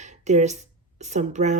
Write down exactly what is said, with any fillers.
There's some brown